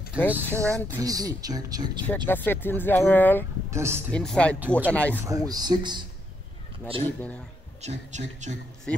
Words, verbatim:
Nature and T V. Check, check, check, check the settings here, Earl. Inside Portland High School. Six. Not evening now. Check, check, check. See